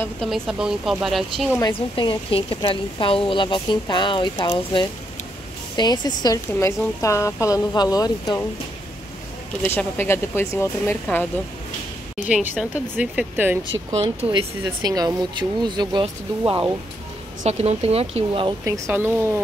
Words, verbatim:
Levo também sabão em pó baratinho, mas não tem aqui, que é pra limpar o lavar o quintal e tal, né? Tem esse surf, mas não tá falando o valor, então vou deixar pra pegar depois em outro mercado. E, gente, tanto desinfetante quanto esses assim, ó, multiuso, eu gosto do Uau. Só que não tem aqui, o Uau tem só no